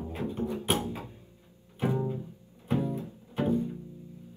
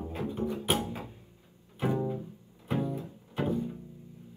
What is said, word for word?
(no speech)